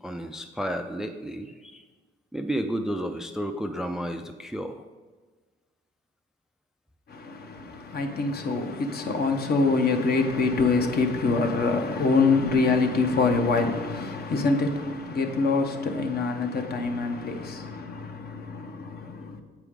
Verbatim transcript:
uninspired lately, maybe a good dose of historical drama is the cure. I think so. It's also a great way to escape your uh, own reality for a while, isn't it? Get lost in another time and place.